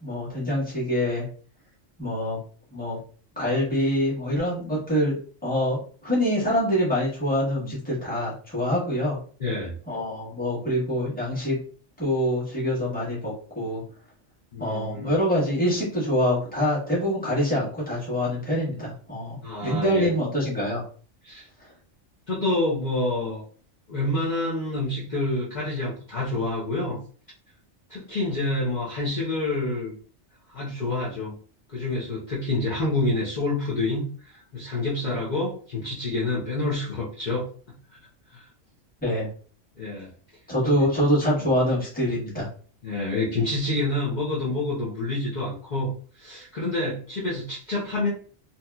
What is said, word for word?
뭐 된장찌개, 뭐, 뭐 갈비, 뭐 이런 것들 어, 흔히 사람들이 많이 좋아하는 음식들 다 좋아하고요. 예. 어, 뭐 그리고 양식도 즐겨서 많이 먹고 어, 뭐 음, 여러 가지 일식도 좋아하고 다 대부분 가리지 않고 다 좋아하는 편입니다. 어, 아, 예. 린달님은 어떠신가요? 저도 뭐 웬만한 음식들 가리지 않고 다 좋아하고요. 특히 이제 뭐 한식을 아주 좋아하죠. 그중에서 특히 이제 한국인의 소울푸드인 삼겹살하고 김치찌개는 빼놓을 수가 없죠. 네, 예. 저도 저도 참 좋아하는 음식들입니다. 예, 김치찌개는 먹어도 먹어도 물리지도 않고, 그런데 집에서 직접 하면